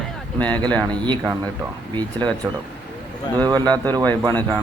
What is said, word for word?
മേഖലയാണ് ഈ കാണുന്നത് കേട്ടോ. ബീച്ചിലെ കച്ചവടം ഇത് വല്ലാത്തൊരു വൈബാണ് കാണുന്നത്.